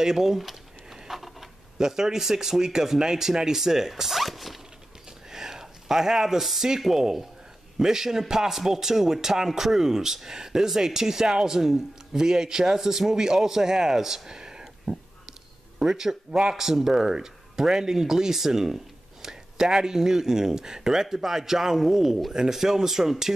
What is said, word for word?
label. The thirty-sixth week of nineteen ninety-six. I have the sequel, Mission Impossible two with Tom Cruise. This is a two thousand V H S. This movie also has Richard Roxenberg, Brendan Gleeson, Thaddeus Newton, directed by John Woo, and the film is from two